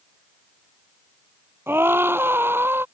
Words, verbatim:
Ah!